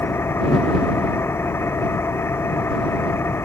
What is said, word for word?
(no speech)